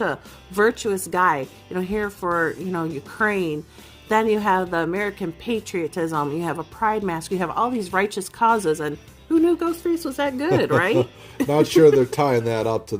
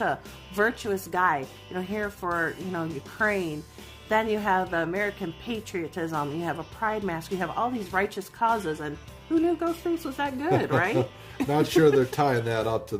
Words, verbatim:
a virtuous guy, you know, here for, you know, Ukraine. Then you have the American patriotism, you have a pride mask, you have all these righteous causes, and who knew Ghostface was that good, right? Not sure they're tying that up to